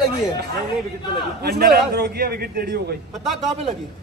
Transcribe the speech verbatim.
लगी है? नहीं नहीं विकेट पे लगी, अंडर आर्म थ्रो किया, विकेट टेढ़ी हो गई। पता कहाँ पे लगी?